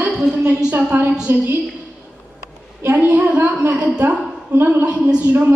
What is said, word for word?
وتم إنشاء طريق جديد، يعني هذا ما أدى. هنا نلاحظ نسيج العمر